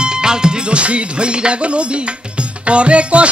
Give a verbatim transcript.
বালতি দোষী ধইরা গো নবী করে কষ্ট